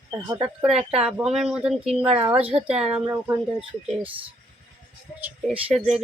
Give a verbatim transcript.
আর হঠাৎ করে একটা বমের মতন তিনবার আওয়াজ হতে আর আমরা ওখান থেকে ছুটে এসেছি। এসে দেখ